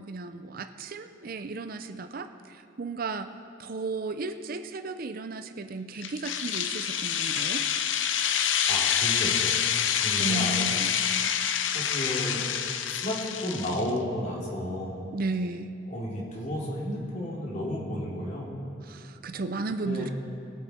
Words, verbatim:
그냥 뭐 아침에 일어나시다가 뭔가 더 일찍 새벽에 일어나시게 된 계기 같은 게 있으셨던 건가요? 아, 근데 제가 사실 스마트폰 나오고 나서 네. 어, 이게 누워서 핸드폰을 너무 보는 거예요. 그쵸. 많은 분들이 네.